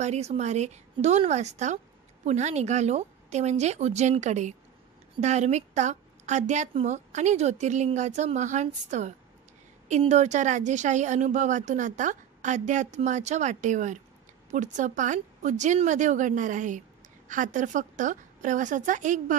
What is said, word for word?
दुपारी सुमारे दोन वाजता पुन्हा निघालो, ते म्हणजे उज्जैनकडे. धार्मिकता, अध्यात्म आणि ज्योतिर्लिंगाचं महान स्थळ. इंदोरच्या राजेशाही अनुभवातून आता अध्यात्माच्या वाटेवर. पुढचं पान उज्जैनमध्ये उघडणार आहे. हा तर फक्त प्रवासाचा एक भाग